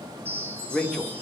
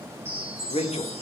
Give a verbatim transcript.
Rachel